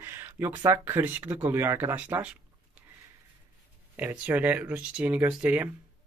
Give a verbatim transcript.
Yoksa karışıklık oluyor arkadaşlar. Evet, şöyle Rus çiçeğini göstereyim.